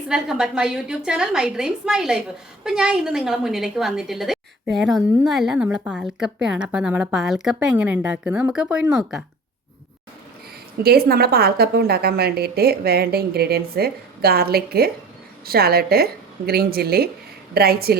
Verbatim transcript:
Welcome back my YouTube channel my dreams my life. അപ്പോൾ ഞാൻ ഇന്ന് നിങ്ങളുടെ മുന്നിലേക്ക് വന്നിട്ടുള്ളത് വേറെ ഒന്നുമല്ല, നമ്മളെ പാൽക്കപ്പയാണ്. അപ്പോൾ നമ്മളെ പാൽക്കപ്പ എങ്ങനെ ഉണ്ടാക്കുന്നത് നമുക്ക് പോയി നോക്കാം. ഗേസ്, നമ്മളെ പാൽക്കപ്പ ഉണ്ടാക്കാൻ വേണ്ടിയിട്ട് വേണ്ട ingredients: garlic, ഷാലറ്റ്, green chilli, dry chilli,